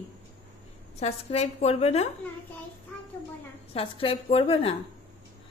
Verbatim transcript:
Subscribe করবে না? Subscribe করবে না?